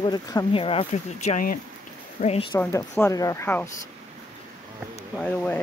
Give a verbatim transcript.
Would have come here after the giant rainstorm that flooded our house, by the way.